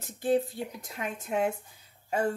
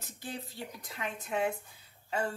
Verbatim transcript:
to give your potatoes a